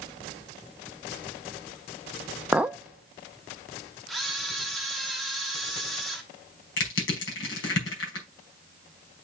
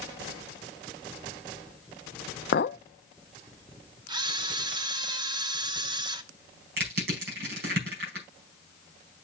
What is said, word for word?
(no speech)